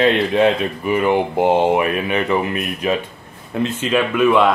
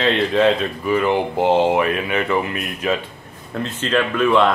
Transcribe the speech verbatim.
Hey, that's a good old boy, and there's old me just. Let me see that blue eye.